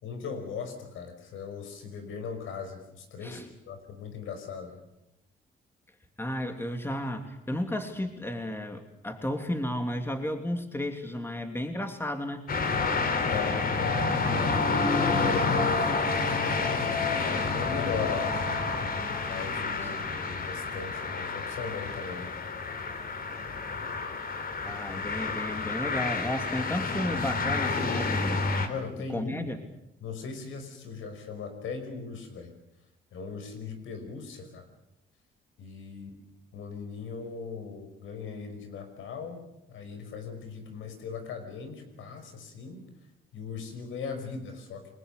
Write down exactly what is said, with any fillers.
Um que eu gosto, cara, que é o Se Beber Não Case. Os três filmes eu acho muito engraçado. Ah, eu, eu já. Eu nunca assisti é, até o final, mas eu já vi alguns trechos, mas é bem engraçado, né? É, é bem melhor a, a parte do, dos três ali. Os outros são bons também. Ah, é bem, bem, bem legal. Nossa, tem tanto filme bacana assim, Mano, de tem. comédia. Não sei se já assistiu, já chama Ted o Urso, velho. É um ursinho de pelúcia, cara. E um menininho ganha ele de Natal, aí ele faz um pedido pra uma estrela cadente, passa assim, e o ursinho ganha vida, só que